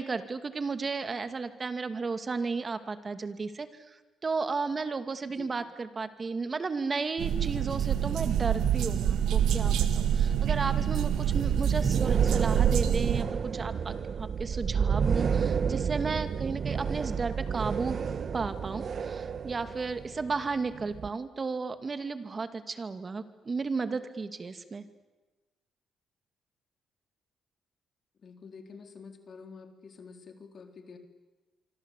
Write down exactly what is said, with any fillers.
करती हूँ क्योंकि मुझे अ, ऐसा लगता है मेरा भरोसा नहीं आ पाता है जल्दी से। तो अ, मैं लोगों से भी नहीं जी। बात कर पाती न मतलब नई चीज़ों से तो मैं डरती हूँ, मैं आपको क्या बताऊँ। अगर आप इसमें मु कुछ म मुझे सुल सलाह दे दें या फिर कुछ आप अक आपके सुझाव हों, जिससे मैं कहीं न कहीं अपने इस डर पे काबू पा पाऊँ या फिर इससे बाहर निकल पाऊँ, तो मेरे लिए बहुत अच्छा होगा। मेरी मदद कीजिए इसमें। बिल्कुल देखिए, मैं समझ पा रहा हूँ आपकी समस्या को काफ़ी गह